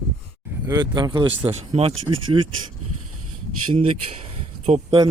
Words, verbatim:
Evet arkadaşlar, maç üç üç. Şimdilik top ben.